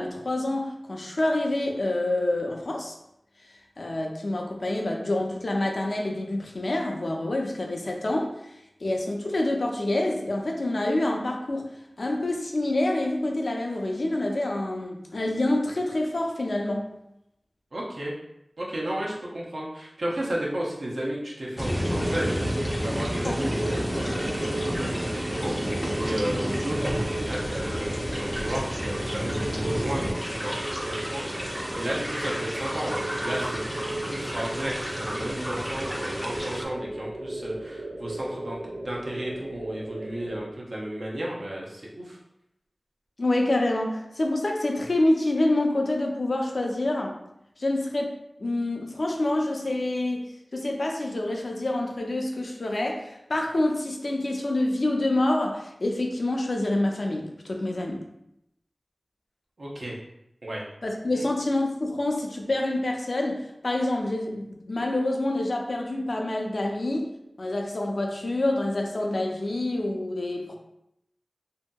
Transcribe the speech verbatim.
trois ans, quand je suis arrivée euh, en France, euh, qui m'ont accompagnée bah, durant toute la maternelle et début primaire, voire ouais, jusqu'à mes sept ans. Et elles sont toutes les deux portugaises. Et en fait, on a eu un parcours un peu similaire. Et vu côté de la même origine, on avait un, un lien très très fort finalement. Ok, ok, non, ouais, je peux comprendre. Puis après, ça dépend aussi des amis que tu t'es fait en français. Bah, moi, j'ai des amis et euh, d'autres amis qui étaient tu vois, qui avaient jamais beaucoup besoin. Et là, du coup, ça fait cinq ans. Là, c'est extraordinaire. C'est un ami d'enfance, ensemble et qui en plus, euh, vos centres d'intérêt et tout ont évolué un peu de la même manière, bah, c'est ouf. Oui, carrément. C'est pour ça que c'est très mitigé de mon côté de pouvoir choisir. Je ne serais... hum, franchement, je sais, je sais pas si je devrais choisir entre deux ce que je ferais. Par contre, si c'était une question de vie ou de mort, effectivement, je choisirais ma famille plutôt que mes amis. Ok, ouais. Parce que le sentiment de souffrance, si tu perds une personne, par exemple, j'ai malheureusement déjà perdu pas mal d'amis dans les accidents de voiture, dans les accidents de la vie ou des